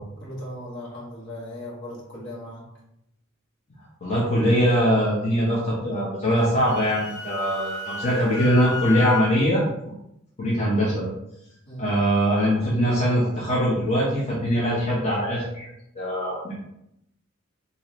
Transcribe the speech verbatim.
كله تمام والله الحمد لله. ايه اخبار الكلية معاك؟ والله الكلية الدنيا ضغطة بط- بطريقة صعبة يعني انت أنا قلت لك قبل كده إن أنا في كلية عملية في كلية هندسة. مم. آه أنا المفروض إن أنا سنة التخرج دلوقتي، فالدنيا بقت حد على الآخر يعني.